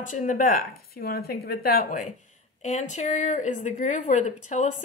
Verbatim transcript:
in the back, if you want to think of it that way. Anterior is the groove where the patella